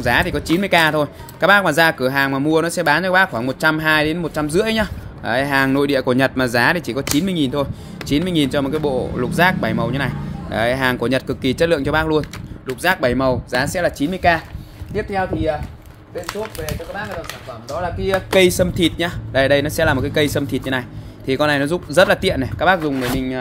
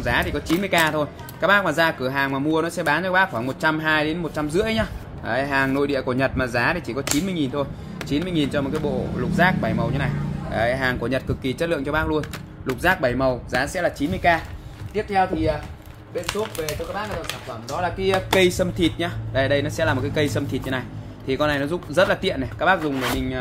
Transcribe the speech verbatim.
Giá thì có chín mươi k thôi. Các bác mà ra cửa hàng mà mua nó sẽ bán cho các bác khoảng một trăm hai mươi đến một trăm năm mươi nhá. Đấy, hàng nội địa của Nhật mà giá thì chỉ có chín mươi nghìn thôi. chín mươi nghìn cho một cái bộ lục giác bảy màu như này. Đấy, hàng của Nhật cực kỳ chất lượng cho bác luôn. Lục giác bảy màu, giá sẽ là chín mươi k. Tiếp theo thì bên shop về cho các bác cái sản phẩm đó là cái cây sâm thịt nhá. Đây đây nó sẽ là một cái cây sâm thịt như này. Thì con này nó giúp rất là tiện này. Các bác dùng để mình